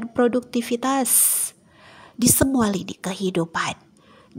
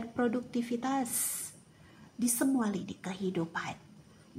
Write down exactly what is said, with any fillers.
produktivitas di semua lini kehidupan.